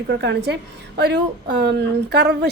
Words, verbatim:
കൂടെ കാണിച്ചേ ഒരു കർവ്